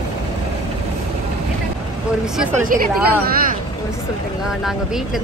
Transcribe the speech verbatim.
ஒரு விஷயம் சொல்லிட்டீங்களா ஒரு விஷயம் சொல்லிட்டீங்களா நாங்கள் வீட்டில்